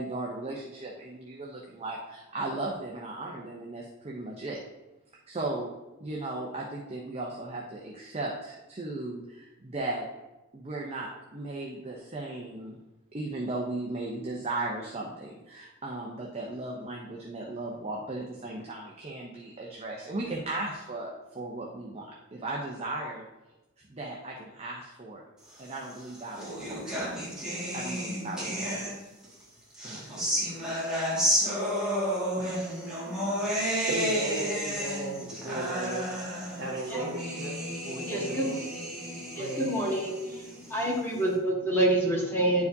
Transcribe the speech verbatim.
yard relationship, and you're looking like, I love them and I honor them, and that's pretty much it. So, you know, I think that we also have to accept too that we're not made the same, even though we may desire something, um, but that love language and that love walk, but at the same time, it can be addressed, and we can ask for for what we want. If I desire that, I can ask for it, and I don't believe God will. You got me thinking. I'll see my life so in no more end time for me. Yes, good, yes, good morning. I agree with what the ladies were saying.